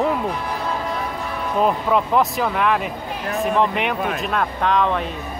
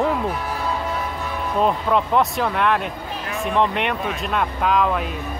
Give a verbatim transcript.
Por proporcionar, né, esse momento de Natal aí.